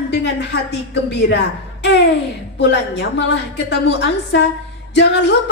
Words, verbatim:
dengan hati gembira. Eh, pulangnya malah ketemu angsa. Jangan lupa